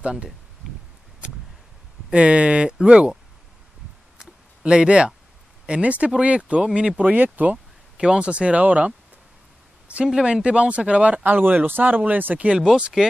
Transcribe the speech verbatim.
bastante. Eh, luego, la idea. En este proyecto, mini proyecto que vamos a hacer ahora, simplemente vamos a grabar algo de los árboles, aquí el bosque.